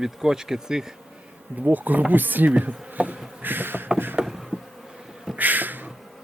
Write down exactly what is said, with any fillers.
від кочки цих двох корпусів.